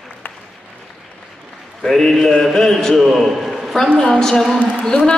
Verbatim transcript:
Per il Belgio. From Belgium, Luna